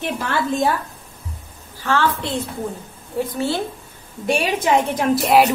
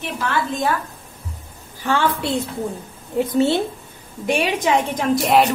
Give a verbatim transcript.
के बाद लिया half tea spoon, it's mean डेढ़ चाय के चमचे ऐड